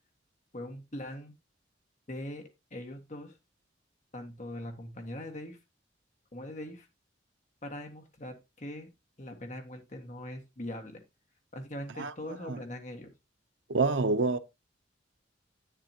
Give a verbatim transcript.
Fue un plan de ellos dos, tanto de la compañera de Dave como de Dave, para demostrar que la pena de muerte no es viable. Básicamente todo eso lo planean ellos. Wow, wow.